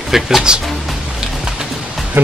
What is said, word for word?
tickets.